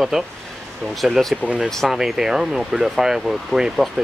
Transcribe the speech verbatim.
Donc celle-là, c'est pour une cent vingt et un, mais on peut le faire peu importe